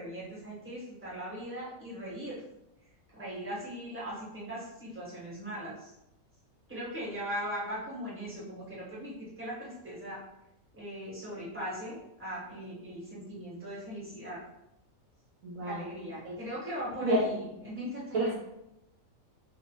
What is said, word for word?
Hay que disfrutar la vida y reír, reír así, así tengas situaciones malas. Creo que ella va, va, va como en eso, como que no permitir que la tristeza eh, sobrepase a, eh, el sentimiento de felicidad, vale. de alegría. Creo que va por ahí.